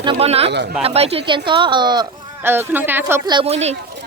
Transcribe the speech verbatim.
nó bọn nó làm bay chui kiên có ở ởក្នុងca thâu pleu mũi đi